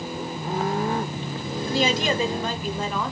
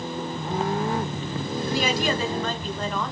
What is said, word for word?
The idea that he might be led on